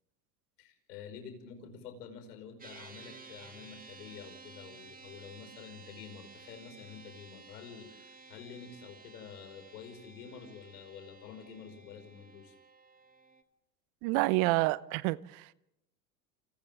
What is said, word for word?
آه، ليه بت... ممكن تفضل مثلا لو انت اعمالك اعمال مكتبيه او كده، او أو لو مثلا انت جيمر، تخيل مثلا ان انت جيمر، هل هل لينكس او كده كويس للجيمرز، ولا ولا طالما جيمرز يبقى لازم ويندوز؟ لا، هي